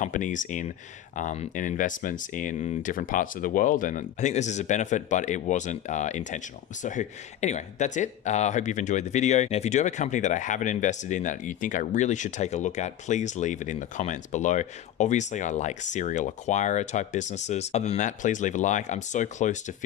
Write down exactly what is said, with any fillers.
companies in um, in investments in different parts of the world. And I think this is a benefit, but it wasn't uh, intentional. So anyway, that's it. I uh, hope you've enjoyed the video. Now, if you do have a company that I haven't invested in that you think I really should take a look at, please leave it in the comments below. Obviously, I like serial acquirer type businesses. Other than that, please leave a like. I'm so close to